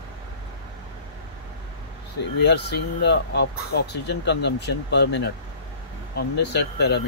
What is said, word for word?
See, we are seeing the oxygen consumption per minute on the set parameter.